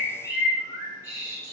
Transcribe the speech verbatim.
(no speech)